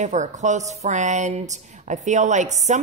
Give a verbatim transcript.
or a close friend. I feel like some